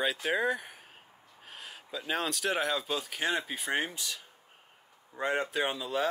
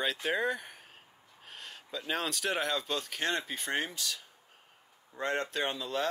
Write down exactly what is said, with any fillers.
right there. But now instead I have both canopy frames right up there on the left.